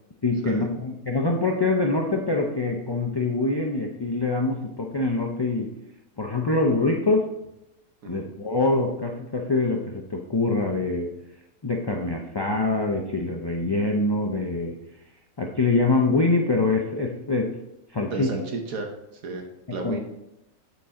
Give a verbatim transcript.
Sí, que no, que no son propiedades del norte, pero que contribuyen y aquí le damos su toque en el norte y, por ejemplo, los burritos, de todo, casi casi de lo que se te ocurra, de, de carne asada, de chile relleno, de, aquí le llaman Winnie, pero es, es, es La salchicha, salchicha, sí, la Wii.